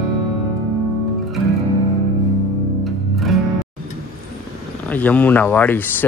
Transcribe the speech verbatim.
યમુના વાડી છે.